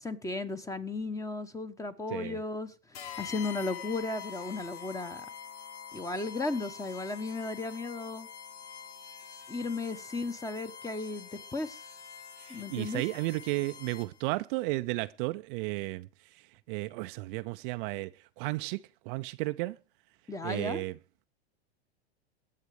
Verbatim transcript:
Se entiende, o sea, niños, ultra Sí, pollos, haciendo una locura, pero una locura igual grande, o sea, igual a mí me daría miedo irme sin saber qué hay después, ¿me y es ahí, entiendes? a mí lo que me gustó harto eh, del actor, eh, eh, oh, se me olvida cómo se llama, eh, Kwang Shik, Kwang Shik creo que era. Ya, ya. eh,